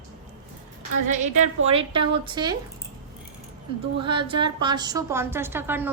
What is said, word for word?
আচ্ছা, এটার পরেরটা হচ্ছে দু হাজার পাঁচশো পঞ্চাশ টাকার